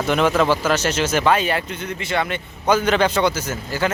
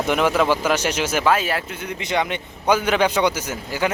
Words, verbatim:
ধন্যবাদ বর্তরা শেষ হয়ে গেছে। ভাই একটু যদি বিষয়, আপনি কতদিন ধরে ব্যবসা করতেছেন এখানে?